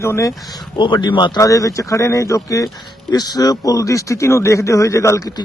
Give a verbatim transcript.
ਜੋ ਨੇ ਉਹ ਵੱਡੀ ਮਾਤਰਾ ਦੇ ਵਿੱਚ ਖੜੇ ਨੇ, ਜੋ ਕਿ ਇਸ ਪੁਲ ਦੀ ਸਥਿਤੀ ਨੂੰ ਦੇਖਦੇ ਹੋਏ ਜੇ ਗੱਲ ਕੀਤੀ